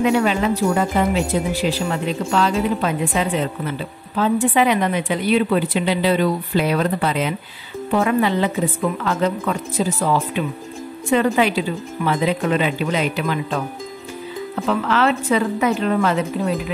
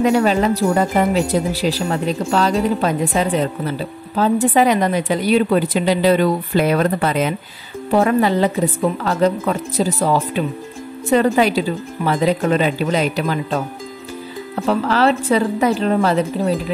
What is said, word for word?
ഇതിനെ വെള്ളം ചൂടാക്കാൻ വെച്ചതിന് ശേഷം അതിലേക്ക് പാകത്തിന് പഞ്ചസാര ചേർക്കുന്നുണ്ട്. പഞ്ചസാര എന്താണെന്ന് വെച്ചാൽ ഈ ഒരു പൊരിച്ചുണ്ടൻ്റെ ഒരു ഫ്ലേവർ എന്ന് പറയാൻ പുറം നല്ല ക്രിസ്പും അകം കുറച്ചൊരു സോഫ്റ്റും ചെറുതായിട്ടൊരു മധുരമൊക്കെ ഉള്ളൊരു അടിപൊളി ഐറ്റമാണ് കേട്ടോ. അപ്പം ആ ഒരു ചെറുതായിട്ടുള്ള മധുരത്തിന് വേണ്ടിയിട്ട്